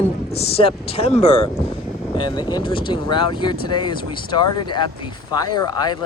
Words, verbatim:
September. And the interesting route here today is we started at the Fire Island